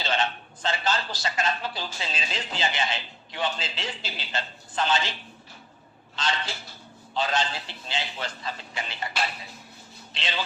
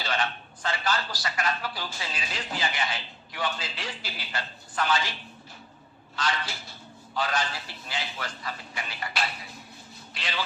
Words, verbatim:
द्वारा सरकार को सकारात्मक रूप से निर्देश दिया गया है कि वो अपने देश के भीतर सामाजिक, आर्थिक और राजनीतिक न्याय को स्थापित करने का कार्य करे। क्लियर हो?